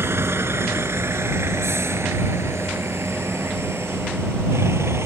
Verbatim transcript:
(no speech)